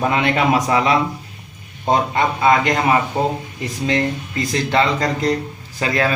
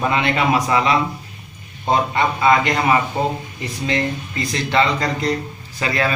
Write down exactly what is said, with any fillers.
बनाने का मसाला। और अब आगे हम आपको इसमें पीसेस डाल करके सरिया में